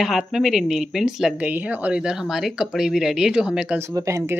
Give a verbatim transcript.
हाथ में मेरे नेल पेंट्स लग गई है और इधर हमारे कपड़े भी रेडी है जो हमें कल सुबह पहन के